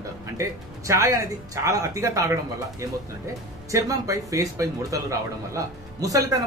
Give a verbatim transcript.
అంటే ఛాయ్ అనేది చాలా అతిగా తాగడం వల్ల ఏమవుతుందంటే చర్మంపై ఫేస్ పై ముడతలు రావడం వల్ల ముసలితనం